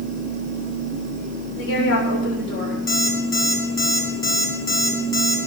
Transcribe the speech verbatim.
The Gerjach opened the door.